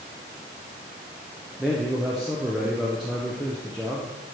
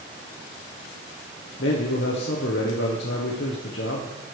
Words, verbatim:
Man, people have supper ready by the time he finished the job.